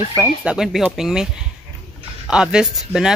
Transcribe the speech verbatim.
friends that are going to be helping me harvest banana